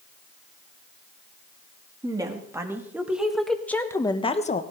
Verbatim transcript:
No, Bunny, you'll behave like a gentleman, that is all.